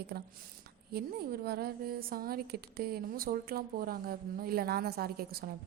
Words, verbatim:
கேட்குறான். என்ன இவர் வராரு, சாரி கேட்டுட்டு என்னமோ சொல்லிட்டுலாம் போகிறாங்க அப்படின்னா, இல்லை நான் தான் சாரி கேட்க சொன்னேன்.